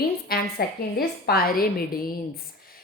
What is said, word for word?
and second is pyrimidines.